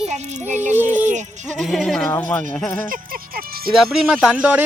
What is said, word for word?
ஆமாங்க. இது எப்படிமா தண்டோட